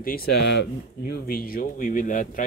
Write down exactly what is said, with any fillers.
This uh, new video we will uh, try